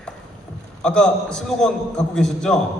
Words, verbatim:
아까 슬로건 갖고 계셨죠?